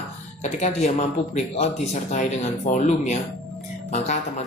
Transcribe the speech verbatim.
Ketika dia mampu breakout disertai dengan volume ya, maka teman